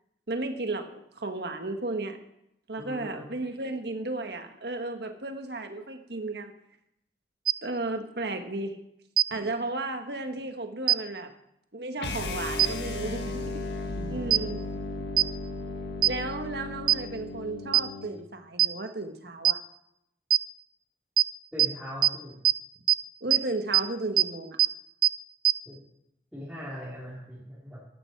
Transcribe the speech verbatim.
มันไม่กินหรอกของหวานพวกเนี้ยเราก็แบบไม่มีเพื่อนกินด้วยอ่ะเออเออแบบเพื่อนผู้ชายไม่ค่อยกินกันเออแปลกดีอาจจะเพราะว่าเพื่อนที่คบด้วยมันแบบไม่ชอบของหวานก็ไม่รู้อืมแล้วแล้วน้องเลยเป็นคนชอบตื่นสายหรือว่าตื่นเช้าอ่ะตื่นเช้าพี่อุ้ยตื่นเช้าคือตื่นกี่โมงอ่ะตีห้าอะไรกันนะพี่แบบ